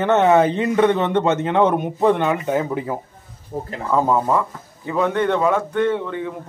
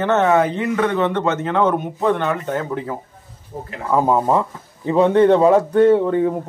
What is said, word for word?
ஏன்னா ஈன்றதுக்கு வந்து பார்த்தீங்கன்னா ஒரு முப்பது நாள் டைம் பிடிக்கும். ஓகே. ஆமாம் ஆமாம். இப்போ வந்து இதை வளர்த்து ஒரு